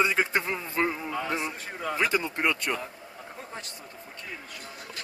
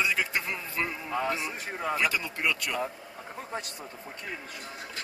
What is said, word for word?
как ты вы, вы, а, вы, вытянул вперед что? А, а какое качество это, фор кей или что?